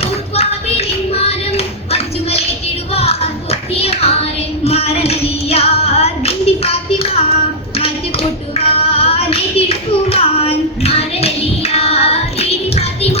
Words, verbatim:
Fatima,